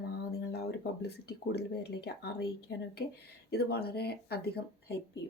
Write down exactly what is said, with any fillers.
നിങ്ങളുടെ ആ ഒരു പബ്ലിസിറ്റി കൂടുതൽ പേരിലേക്ക് അറിയിക്കാനൊക്കെ ഇത് വളരെ അധികം ഹെൽപ്പ് ചെയ്യും.